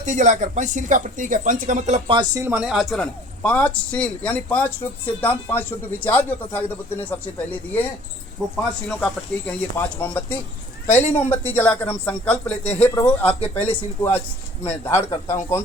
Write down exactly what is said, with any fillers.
बत्ती जलाकर, पंचशील का प्रतीक है। पंच का मतलब पांच, शील माने आचरण, पांच शील यानी पांच शुद्ध सिद्धांत, पांच शुद्ध विचार जो तथागत बुद्ध ने सबसे पहले दिए हैं, वो पांच शीलों का प्रतीक है ये पांच मोमबत्ती। पहली मोमबत्ती जलाकर हम संकल्प लेते हैं, हे प्रभु आपके पहले शील को आज मैं धारण करता हूँ। कौन